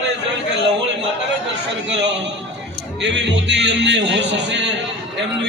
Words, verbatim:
લવણ માતાના દર્શન કરો એવી મોટી એમને હોશ હશે એમનું